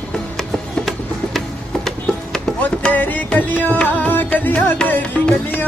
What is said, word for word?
ओ तेरी गलियां गलियां तेरी गलियां